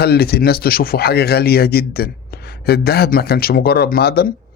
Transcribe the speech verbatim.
خلت الناس تشوفه حاجة غالية جدا. الذهب ما كانش مجرد معدن،